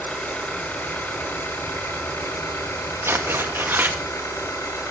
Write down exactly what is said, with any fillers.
(no speech)